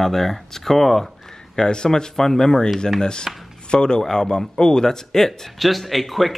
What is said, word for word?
out there. It's cool. Guys, so much fun memories in this photo album. Oh, that's it. Just a quick